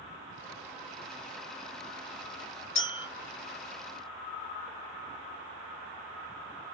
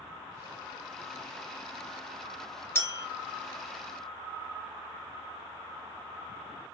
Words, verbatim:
(no speech)